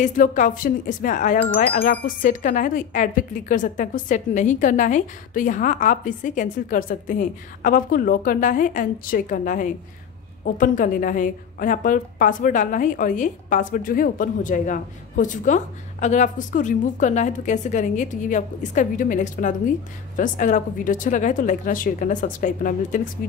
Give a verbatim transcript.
इस लोग का ऑप्शन इसमें आया हुआ है। अगर आपको सेट करना है तो ऐड पे क्लिक कर सकते हैं, आपको सेट नहीं करना है तो यहाँ आप इसे कैंसिल कर सकते हैं। अब आपको लॉक करना है एंड चेक करना है, ओपन कर लेना है और यहाँ पर पासवर्ड डालना है और ये पासवर्ड जो है ओपन हो जाएगा, हो चुका। अगर आपको उसको रिमूव करना है तो कैसे करेंगे तो ये भी आपको इसका वीडियो मैं नेक्स्ट बना दूँगी। फ्रेंड्स अगर आपको वीडियो अच्छा लगा है तो लाइक करना, शेयर करना, सब्सक्राइब करना। मिलते हैं नेक्स्ट वीडियो।